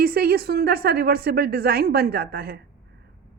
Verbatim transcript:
इससे ये सुंदर सा रिवर्सिबल डिज़ाइन बन जाता है।